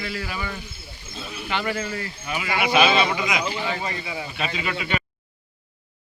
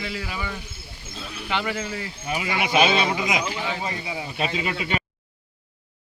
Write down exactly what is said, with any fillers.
Kamaraj